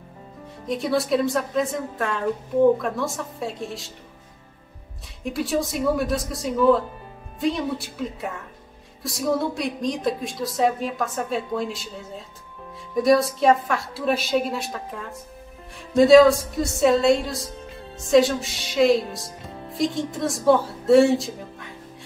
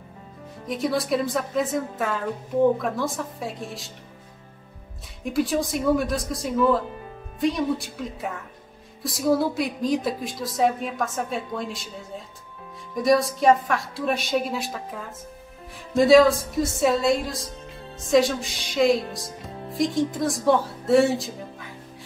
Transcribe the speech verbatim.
E aqui nós queremos apresentar o pouco, a nossa fé que restou. E pedir ao Senhor, meu Deus, que o Senhor venha multiplicar. Que o Senhor não permita que os teus servos venham passar vergonha neste deserto. Meu Deus, que a fartura chegue nesta casa. Meu Deus, que os celeiros sejam cheios. Fiquem transbordantes, meu Pai.